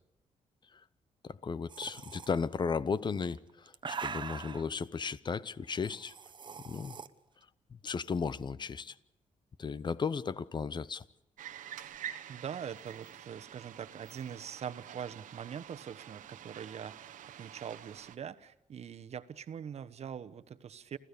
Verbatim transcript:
Такой вот детально проработанный, чтобы можно было всё посчитать, учесть. Ну, всё, что можно учесть. Ты готов за такой план взяться? Да, это вот, э, скажем так, один из самых важных моментов, собственно, который я отмечал для себя. И я почему именно взял вот эту сфе